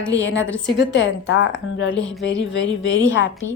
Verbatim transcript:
ಆಗಲಿ ಏನಾದರೂ ಸಿಗುತ್ತೆ ಅಂತ I am really very very very happy.